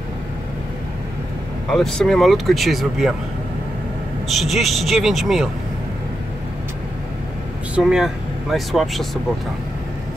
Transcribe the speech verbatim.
Ale w sumie malutko dzisiaj zrobiłem. trzydzieści dziewięć mil. W sumie najsłabsza sobota.